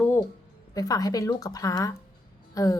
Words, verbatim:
ลูกไปฝากให้เป็นลูกกับพระเออ